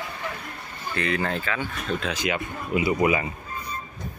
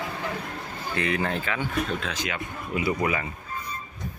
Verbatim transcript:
dinaikkan, udah siap untuk pulang.